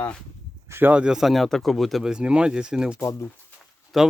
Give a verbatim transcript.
Зараз я, Саня, отако буду тебе знімати, якщо не впаду. Та